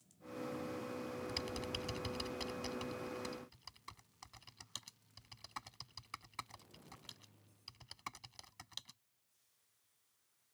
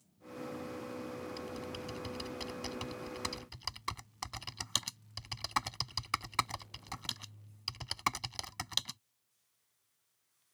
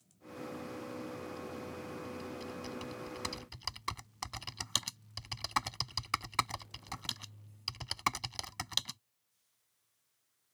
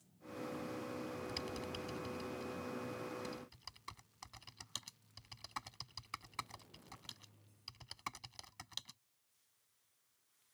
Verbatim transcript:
(no speech)